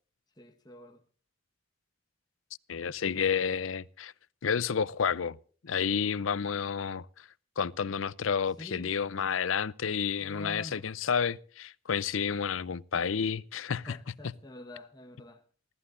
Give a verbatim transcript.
Sí, estoy de acuerdo. Eh, así que eso pues, Joaco. Ahí vamos contando nuestros Sí, objetivos más adelante y en una de esas, bueno, quién sabe, coincidimos en algún país. es verdad, es verdad.